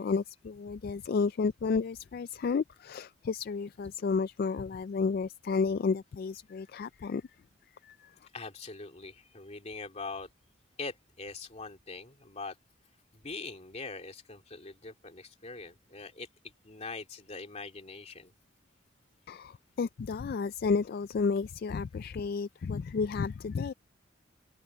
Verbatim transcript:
and explore these ancient wonders firsthand. History feels so much more alive when you're standing in the place where it happened. Absolutely. Reading about it is one thing, but being there is completely different experience. Uh, it ignites the imagination. It does, and it also makes you appreciate what we have today.